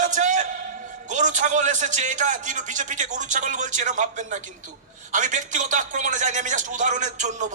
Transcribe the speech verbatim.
গরু ছাগল এসেছে, এটা বিজেপিকে গরু ছাগল বলছি এরকম ভাববেন না, কিন্তু আমি ব্যক্তিগত আক্রমণে যাইনি, আমি জাস্ট উদাহরণের জন্য